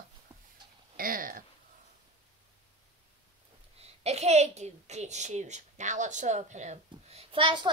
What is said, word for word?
Uh. Okay, Googie shoes. Now let's open them. First,